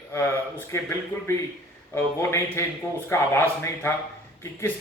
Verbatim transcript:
उसके बिल्कुल भी वो नहीं थे, इनको उसका आभास नहीं था कि किस